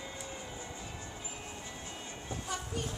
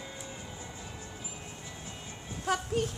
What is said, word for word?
Puppy.